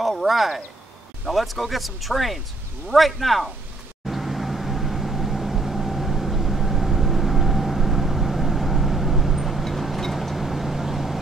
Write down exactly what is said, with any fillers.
All right, now let's go get some trains right now.